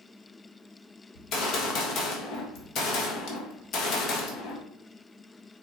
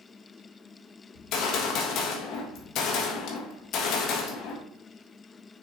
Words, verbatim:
(no speech)